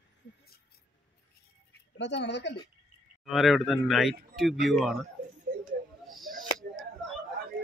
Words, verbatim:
ഇവിടുത്തെ night view ആണ്.